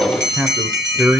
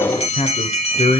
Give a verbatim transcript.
Captain, there